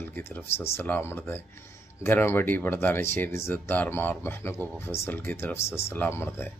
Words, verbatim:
की तरफ से सलाम अर्ज़ है। घर में बड़ी बड़दानिश इज़्ज़तदार माँ और बहनों को फैसल की तरफ से सलाम अर्ज़ है।